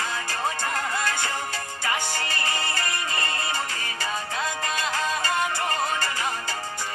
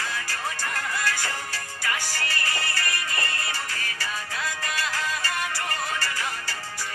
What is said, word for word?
(no speech)